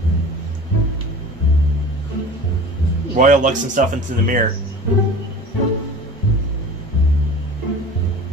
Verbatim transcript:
Royal looks himself into the mirror.